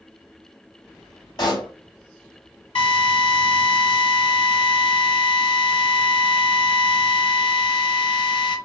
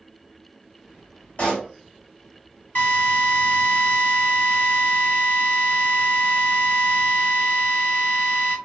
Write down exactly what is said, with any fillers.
(no speech)